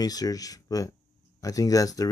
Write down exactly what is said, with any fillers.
research, but I think that's the